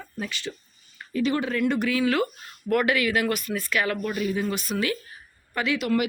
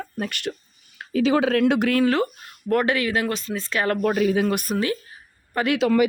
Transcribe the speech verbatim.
Next ఇది కూడా రెండు గ్రీన్లు, బోర్డర్ ఈ విధంగా వస్తుంది, స్కాలప్ బోర్డర్ ఈ విధంగా వస్తుంది. పది తొంభై